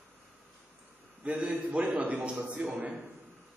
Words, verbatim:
Volete una dimostrazione?